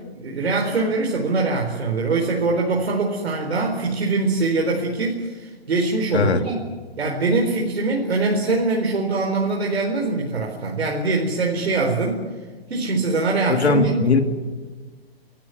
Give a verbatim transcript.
reaksiyon verirse buna reaksiyon verir. Oysa ki orada doksan dokuz tane daha fikrimsi ya da fikir geçmiş olur. Evet. Yani benim fikrimin önemsenmemiş olduğu anlamına da gelmez mi bir taraftan? Yani diyelim ki sen bir şey yazdın, hiç kimse sana reaksiyon Hocam,